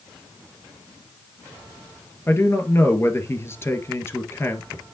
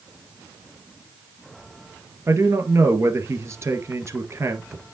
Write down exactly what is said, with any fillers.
I do not know whether he has taken into account the